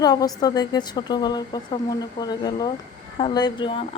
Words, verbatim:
অবস্থা দেখে ছোটবেলার কথা মনে পড়ে গেল। Hello everyone,